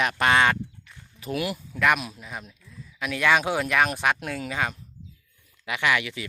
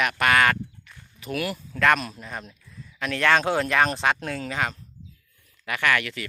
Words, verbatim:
ปาดถุงดำนะครับอันนี้ย่างเขาเอิ้นย่างซัดหนึ่งนะครับราคาอยู่ที่